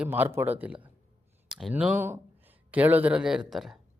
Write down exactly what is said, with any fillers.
ಮಾರ್ಪಡೋದಿಲ್ಲ, ಇನ್ನೂ ಕೇಳೋದರಲ್ಲೇ ಇರ್ತಾರೆ.